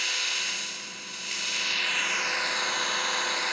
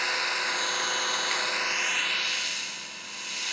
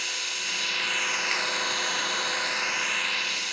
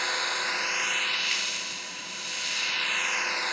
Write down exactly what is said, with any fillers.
(no speech)